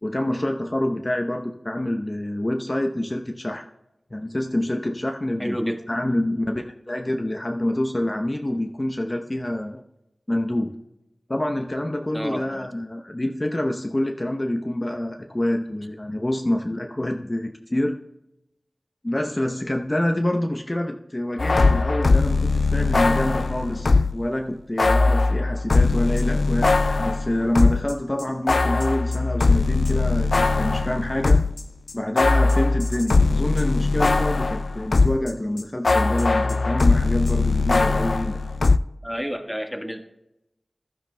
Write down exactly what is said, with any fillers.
وكان مشروع التخرج بتاعي برضو كنت عامل ويب سايت لشركه شحن، يعني سيستم شركه شحن حلو جدا. بتتعامل ما بين التاجر لحد ما توصل للعميل، وبيكون شغال فيها مندوب. طبعا الكلام ده كله ده اه دي الفكره، بس كل الكلام ده بيكون بقى اكواد، يعني غصنا في الاكواد كتير. بس بس كانت انا دي برضو مشكله بتواجهني في الاول، ان انا ما كنتش فاهم المجال ده خالص، ولا كنت اعرف ايه حاسبات ولا ايه الاكواد. بس لما دخلت طبعا ممكن اول سنه او سنتين كده كنت مش فاهم حاجه، بعدها فهمت الدنيا. اظن المشكله دي برضو كانت بتواجهك لما دخلت صيدله، بتتعامل مع حاجات برضو جديده قوي. ايوه احنا احنا بالنسبه